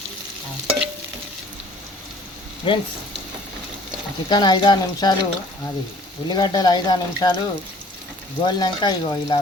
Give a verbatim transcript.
friends chicken ఐదారు నిమిషాలు అది ఉల్లిగడ్డలు ఐదారు నిమిషాలు గోలినాక ఇగో ఇలా